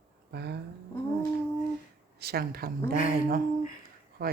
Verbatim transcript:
ป้าช่างทำได้เนาะ